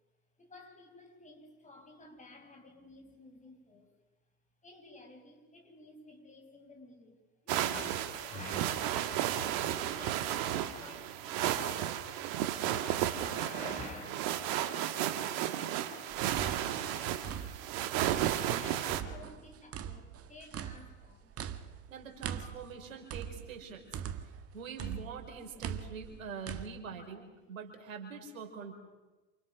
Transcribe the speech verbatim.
because people think stopping a bad habit means losing force. In reality, it means replacing the need. You can start small, start regularly, avoid extreme habits, and slowly build habits that last. Habits don't disappear, they transform. And the transformation takes patience. We want instant re- uh, rewiring, but habits work on